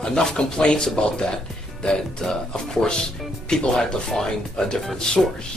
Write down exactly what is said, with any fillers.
enough complaints about that that, uh, of course, people had to find a different source.